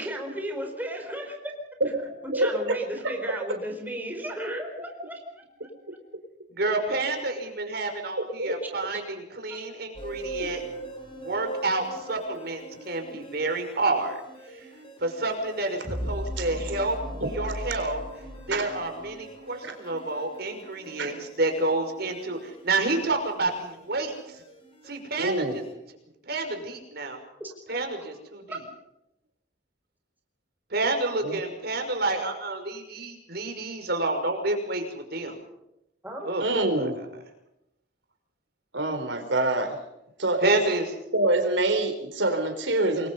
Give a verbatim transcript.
Can't repeat what's this. I'm trying to wait to figure out what this means. Girl, Panda even have it on here. Finding clean ingredient workout supplements can be very hard. For something that is supposed to help your health, there are many questionable ingredients that goes into. Now he talking about these weights. See, Panda mm. just Panda deep now. Panda just too deep. Panda looking, Panda like, uh-uh, leave these, leave these alone. Don't lift weights with them. Oh, mm. my God. Oh my God. So Panda is, so it's made, so the materials